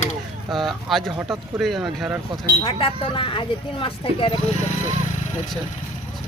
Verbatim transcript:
আজ হঠাৎ করে ঘেরার কথা? হঠাৎ তো না, আজ তিন মাস থেকে এরকম করছে। আচ্ছা,